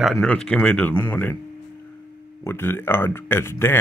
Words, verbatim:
Our nurse came in this morning with the, uh, as Dan.